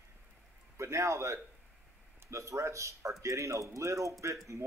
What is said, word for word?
But now that the threats are getting a little bit more